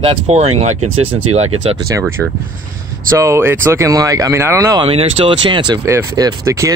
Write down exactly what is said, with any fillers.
that's pouring like consistency, like it's up to temperature. So it's looking like, I mean, I don't know. I mean, there's still a chance if if if the kid